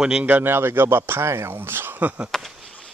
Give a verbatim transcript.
When you can go now, they go by pounds.